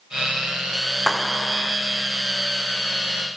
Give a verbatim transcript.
(no speech)